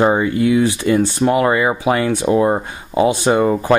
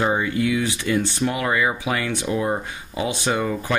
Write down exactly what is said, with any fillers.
are used in smaller airplanes or also quite